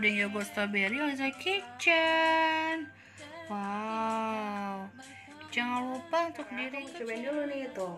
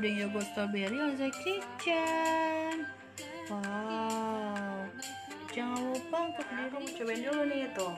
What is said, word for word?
Pudding yogurt strawberry on Zaki Chan. Wow. Jangan lupa untuk diri. Cobain dulu nih tuh.